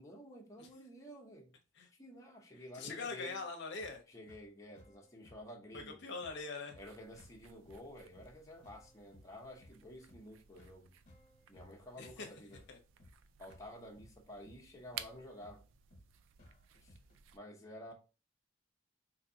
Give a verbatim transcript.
Não, mãe, pelo amor de Deus, velho. Que não, cheguei lá. Chegando a ganhar lá na areia? Cheguei, ganhei. Nosso time chamava Grêmio. Foi campeão na areia, né? Era o Renan Siri no gol, velho. Eu era reservaço, né? Entrava acho que dois minutos por jogo. Minha mãe ficava louca da vida. Faltava da missa pra ir, chegava lá e não jogava. Mas era